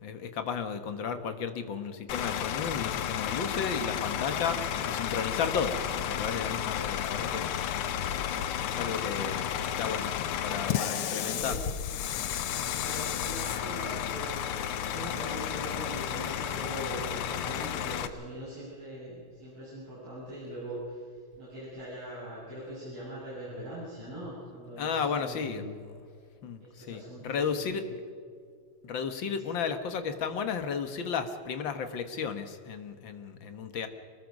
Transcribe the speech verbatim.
Es, es capaz de controlar cualquier tipo, un sistema de sonido, un sistema de luces y la pantalla, y sincronizar todo a través de la misma tecnología. Es algo que está bueno para, para implementar. El sonido siempre, siempre es importante y luego no quieres que haya, creo que se llama reverberancia, ¿no? Cuando hay Ah, bueno, sí. mucho, este Sí. asunto de... Reducir, reducir, una de las cosas que están buenas es reducir las primeras reflexiones en, en, en un teatro.